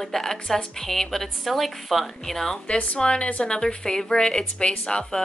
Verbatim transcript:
like the excess paint, but it's still like fun, you know? This one is another favorite. It's based off of